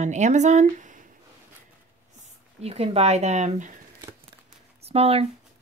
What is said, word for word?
on Amazon. You can buy them smaller